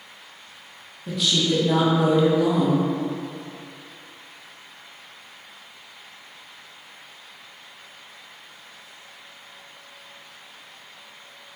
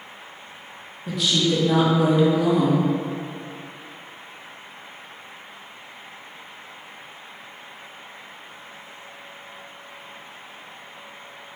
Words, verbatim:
But she could not loiter long.